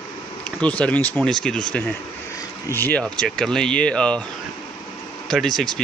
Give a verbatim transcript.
To serving spoon इसकी दूसरे हैं, ये आप चेक कर लें। ये थर्टी सिक्स पीस